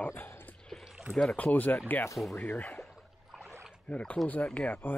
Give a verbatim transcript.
We got to close that gap over here. Got to close that gap. Oh,